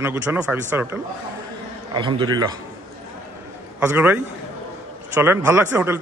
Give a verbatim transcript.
গুছানো five star hotel আলহামদুলিল্লাহ। আজগর ভাই চলেন, ভালো লাগছে হোটেল?